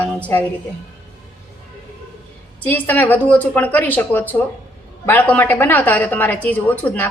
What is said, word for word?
છે આવી રીતે। ચીઝ તમે વધુ ઓછું પણ કરી શકો છો, બાળકો માટે બનાવતા હોય તો તમારે ચીઝ ઓછું જ નાખવાનું।